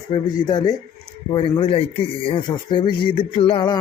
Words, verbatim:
subscribe ചെയ്താൽ നിങ്ങൾ like subscribe ചെയ്തിട്ടുള്ള ആളാണ്